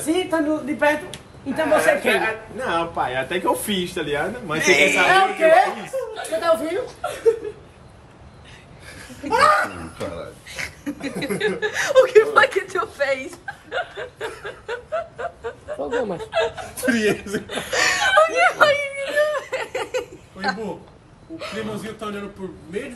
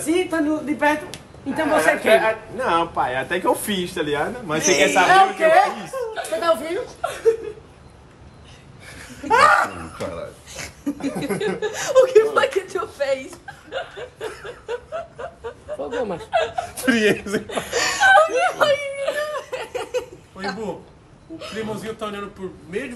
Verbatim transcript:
Sim, tá no, de perto. Então é, você é quem? É, não, pai, até que eu fiz, tá ligado? Mas você quer saber é o que eu fiz? Você tá ouvindo? Caralho. O que foi que tu fez? Fogo, macho. Frieza. O que foi que tu fez? Ô, Ibu, o primozinho tá olhando por meio de